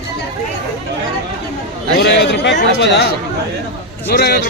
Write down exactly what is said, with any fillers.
ನೂರ ಐವತ್ತು ರೂಪಾಯಿ ಕೊಡ್ಬೋದಾ? ನೂರ ಐವತ್ತು